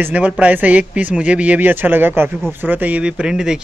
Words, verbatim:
Reasonable price है, एक piece मुझे भी ये भी अच्छा लगा, काफ़ी खूबसूरत है। ये भी प्रिंट देखिए